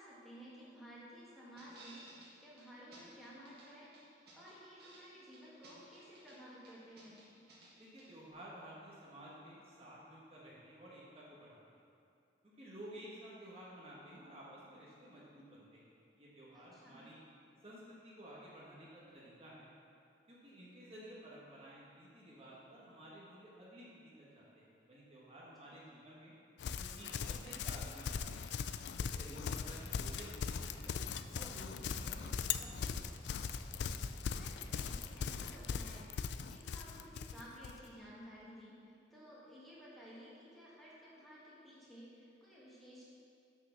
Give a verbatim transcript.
सकते हैं कि भारतीय समाज में त्योहारों का क्या महत्व है और ये हमारे जीवन को कैसे प्रभावित करते हैं। देखिए, त्योहार भारतीय समाज में साथ मिलकर रहने और एकता को बढ़ाते हैं, क्योंकि लोग एक साथ त्योहार मनाते हैं और आपस में रिश्ते मजबूत बनते हैं। ये त्योहार अच्छा। हमारी संस्कृति को आगे बढ़ाने का तरीका है, क्योंकि इनके जरिए परंपराएं, रीति रिवाज और हमारे मूल्य अगली पीढ़ी तक जाते हैं। वहीं त्योहार हमारे जी। जीवन में खुशी और नई ताजगी लाते हैं, जिससे रोजमर्रा की बोरियत दूर होती है और लोग खुशियां मनाना शुरू करते हैं। मैंने कहीं ऐसा सुना है, लेकिन आपने मुझे काफी अच्छी जानकारी दी। तो ये बताइए कि क्या हर त्योहार के पीछे कोई विशेष